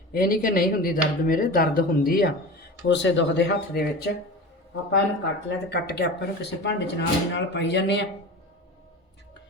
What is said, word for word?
ਇਹ ਨਹੀਂ ਕਿ ਨਹੀਂ ਹੁੰਦੀ ਦਰਦ, ਮੇਰੇ ਦਰਦ ਹੁੰਦੀ ਆ। ਉਸੇ ਦੁੱਖ ਦੇ ਹੱਥ ਦੇ ਵਿੱਚ ਆਪਾਂ ਇਹਨੂੰ ਕੱਟ ਲਿਆ ਤੇ ਕੱਟ ਕੇ ਆਪਾਂ ਨੂੰ ਕਿਸੇ ਭਾਂਡੇ 'ਚ ਨਾਲ ਨਾਲ ਪਾਈ ਜਾਂਦੇ ਆ।